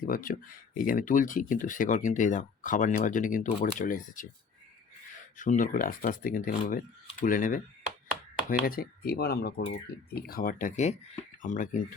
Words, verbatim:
দেখতে পাচ্ছ এই যে আমি তুলছি কিন্তু শেকড় কিন্তু এই দাও খাবার নেওয়ার জন্য কিন্তু ওপরে চলে এসেছে। সুন্দর করে আস্তে আস্তে কিন্তু এরকমভাবে তুলে নেবে। হয়ে গেছে। এবার আমরা করব কি এই খাবারটাকে আমরা কিন্তু